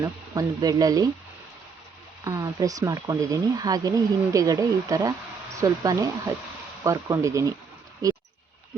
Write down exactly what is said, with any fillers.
ಒಂದು ಬೆರಳಲ್ಲಿ ಪ್ರೆಸ್ ಮಾಡ್ಕೊಂಡಿದ್ದೀನಿ. ಹಾಗೆಯೇ ಹಿಂದೆಗಡೆ ಈ ಥರ ಸ್ವಲ್ಪನೇ ಬರ್ಕೊಂಡಿದ್ದೀನಿ.